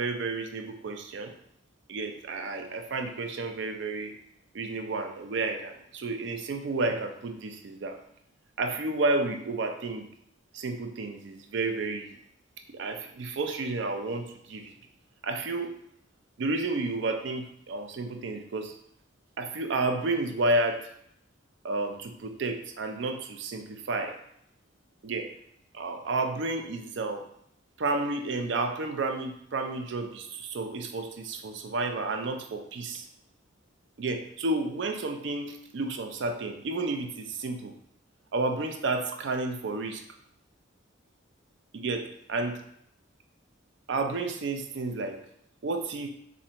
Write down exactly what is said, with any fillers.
Very, very reasonable question. Again, I, I find the question very, very reasonable and the way I can. So in a simple way I can put this is that I feel why we overthink simple things is very, very easy. I, the first reason I want to give you, I feel the reason we overthink uh, simple things is because I feel our brain is wired uh, to protect and not to simplify. Yeah, uh, our brain is uh, primary, and our brain primary, primary job is to solve, is for is for survival and not for peace. Yeah, so when something looks uncertain, even if it is simple, our brain starts scanning for risk. You get, and our brain says things like, "What if